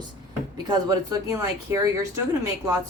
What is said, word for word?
because what it's looking like here, you're still going to make lots